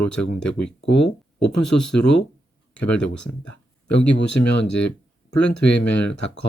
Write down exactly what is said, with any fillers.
제공되고 있고 오픈소스로 개발되고 있습니다. 여기 보시면 이제 플랜트유엠엘 닷컴